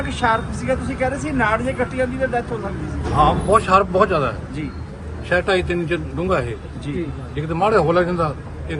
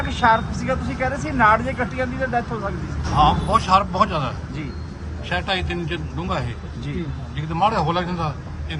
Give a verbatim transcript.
Sharp ਸੀਗਾ, ਤੁਸੀਂ ਕਹਿ ਰਹੇ ਸੀ ਨਾੜ ਜੇ ਕੱਟੀ ਜਾਂਦੀ ਤਾਂ ਡੈਥ ਹੋ ਜਾਂਦੀ ਸੀ। ਹਾਂ ਬਹੁਤ ਸ਼ਾਰਪ, ਬਹੁਤ ਜ਼ਿਆਦਾ ਜੀ। ਛੇ ਢਾਈ ਤਿੰਨ ਇੰਚ ਡੂੰਘਾ ਇਹ ਜੀ, ਜੇ ਕਿਤੇ ਮਾੜੇ ਹੋ ਲੱਗ ਜਾਂਦਾ